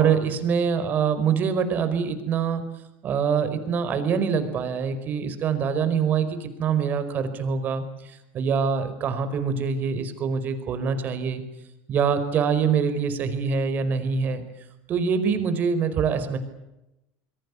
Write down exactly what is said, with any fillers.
और इसमें अ, मुझे बट अभी इतना अ, इतना आइडिया नहीं लग पाया है कि इसका अंदाज़ा नहीं हुआ है कि कितना मेरा खर्च होगा या कहाँ पे मुझे ये इसको मुझे खोलना चाहिए या क्या ये मेरे लिए सही है या नहीं है। तो ये भी मुझे मैं थोड़ा असमंजस